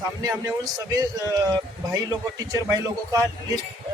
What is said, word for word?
सामने हमने उन सभी भाई लोगों टीचर भाई लोगों का लिस्ट